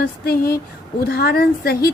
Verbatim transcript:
समझते हैं, उदाहरण सहित